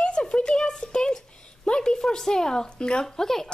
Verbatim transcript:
It's a free D S games might be for sale. Yep. Okay.